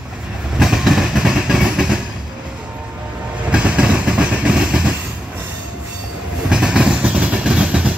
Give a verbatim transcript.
(no speech)